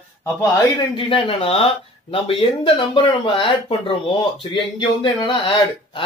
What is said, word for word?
அப்ப ஐடென்டிட்டினா என்னன்னா நம்ம எந்த நம்பரை நம்ம ஆட் பண்றோமோ சரியா, இங்க வந்து என்னன்னா ஆட்